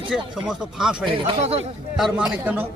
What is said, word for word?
সমস্ত ফাঁস হয়ে গেছে, তার মানে কেন